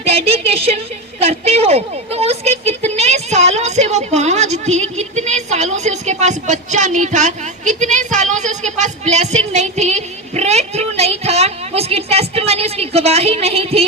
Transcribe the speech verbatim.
Dedication करते हो तो उसके कितने सालों से वो बांझ थी, कितने सालों से उसके पास बच्चा नहीं था, कितने सालों से उसके पास ब्लेसिंग नहीं थी, ब्रेक थ्रू नहीं था, उसकी टेस्टमनी, उसकी गवाही नहीं थी।